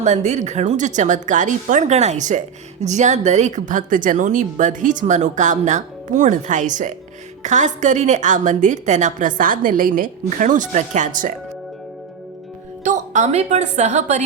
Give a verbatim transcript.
મંદિર ઘણું જ ચમત્કારી પણ ગણાય છે, જ્યાં દરેક ભક્તજનોની બધી જ મનોકામના પૂર્ણ થાય છે. ખાસ કરીને આ મંદિર તેના પ્રસાદને લઈને ઘણું જ પ્રખ્યાત છે. તો અમે પણ સહપરિવાર